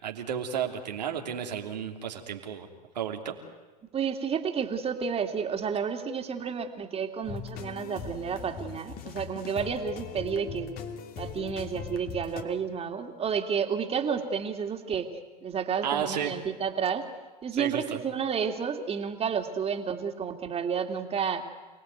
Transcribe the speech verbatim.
¿A ti te gusta patinar o tienes algún pasatiempo favorito? Pues fíjate que justo te iba a decir, o sea, la verdad es que yo siempre me, me quedé con muchas ganas de aprender a patinar, o sea, como que varias veces pedí de que patines y así de que a los Reyes Magos, o de que ubicas los tenis esos que le sacabas como Ah, una sí, llantita atrás, yo sí, siempre justo. quise uno de esos y nunca los tuve, entonces como que en realidad nunca,